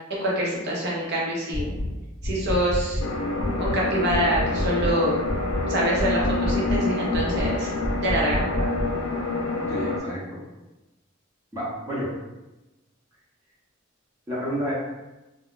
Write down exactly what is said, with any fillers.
en cualquier situación. En cambio, si, si sos un capibara que solo sabe hacer la fotosíntesis, entonces te la regalo. Sí, exacto. Va, voy yo. La pregunta es,